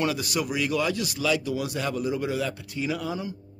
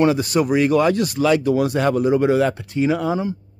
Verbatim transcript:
One of the Silver Eagle. I just like the ones that have a little bit of that patina on them.